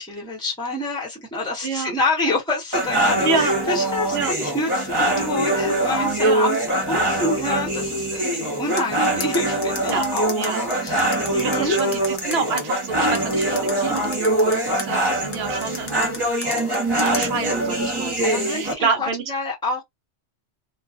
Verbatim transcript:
Viele Wildschweine, also genau das Ja. Szenario, was du da grade Ja, beschreibst, ja. die schnürzen sich tot, man muss sie Ja. abends rufen hören, das ist irgendwie unangenehm, finde ich Ja, auch. ja. Das ist schon die die sind auch einfach so ich weiß ja nicht, wie flexibel die sind. Das heißt, die sind ja schon einfach so so bescheuert, würde ich mal sagen. In Klar, wenn ich Portugal auch